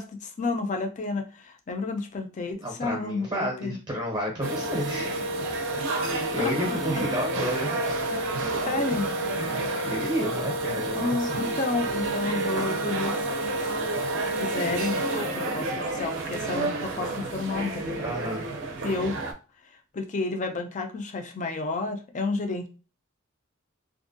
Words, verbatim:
Você disse: "Não, não vale a pena". Lembra quando eu te perguntei? Tu Não, disse: "Ah, pra não, mim não vale a vale, pena". pra não vale pra você. Eu iria pro Portugal todo. Sério? Eu iria, vale a pena demais. Hum, então, então eu vou por se quiserem, proposta oficial, porque essa é uma proposta informal, entendeu? Aham. Eu, porque ele vai bancar com o chefe maior, é um gerente